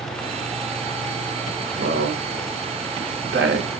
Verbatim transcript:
Well, that